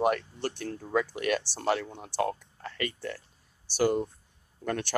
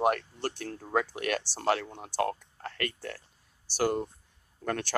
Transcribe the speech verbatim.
like looking directly at somebody when I talk. I hate that. So I'm going to try